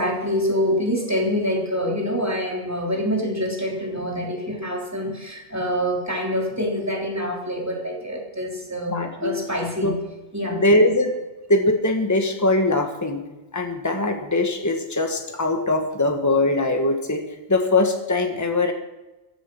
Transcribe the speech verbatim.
Exactly. So please tell me, like, uh, you know, I am uh, very much interested to know that if you have some uh, kind of things that in our flavor, like uh, it is uh, uh, Exactly. spicy. So Yeah, there is please. a Tibetan dish called laughing, and that dish is just out of the world, I would say. The first time ever